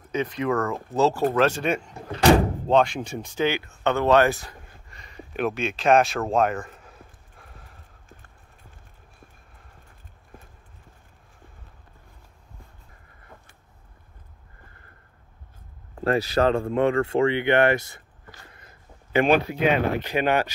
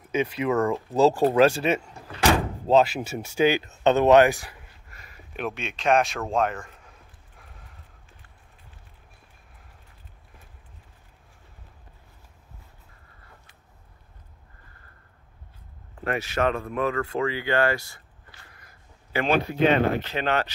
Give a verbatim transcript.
if you are a local resident, Washington State. Otherwise, it'll be a cash or wire. Nice shot of the motor for you guys. And once again, I cannot